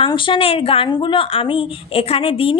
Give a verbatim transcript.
ফাংশনের গানগুলো আমি এখানে দিইনি।